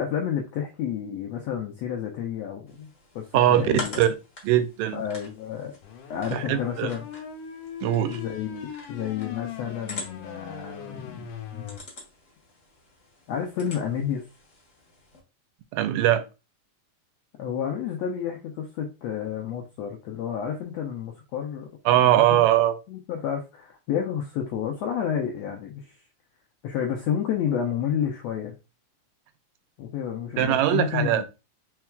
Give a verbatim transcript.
الافلام اللي بتحكي مثلا سيره ذاتيه او قصه اه حقيقيه. جدا جدا. أيوة. عارف انت بحب. مثلا، نقول. زي زي مثلا آم، عارف فيلم اميديوس؟ أم لا. هو اميديوس ده بيحكي قصه آه، موتسارت، اللي هو عارف انت الموسيقار. اه اه اه. موتسارت، عارف؟ بيحكي قصته. هو بصراحه رايق يعني، مش مش رايق، بس ممكن يبقى ممل شويه. ممكن يبقى مش ده انا بس اقول لك ممكن. على